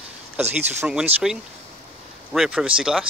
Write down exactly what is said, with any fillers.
Has a heated front windscreen, rear privacy glass,